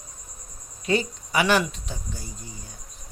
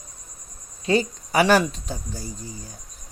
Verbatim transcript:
ठीक, अनंत तक गई जी है।